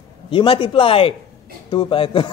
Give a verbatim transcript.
You multiply two by two.